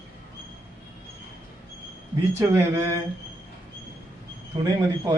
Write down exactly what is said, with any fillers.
வீச்சவேறு துணை மதிப்பு